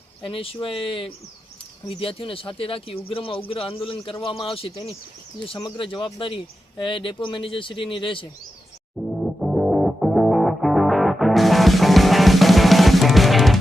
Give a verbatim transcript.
એની સિવાય વિદ્યાર્થીઓને સાથે રાખી ઉગ્રમાં ઉગ્ર આંદોલન કરવામાં આવશે તેની જે સમગ્ર જવાબદારી ડેપો મેનેજરશ્રીની રહેશે.